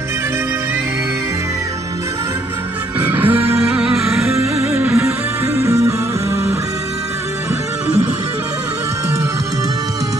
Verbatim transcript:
(no speech)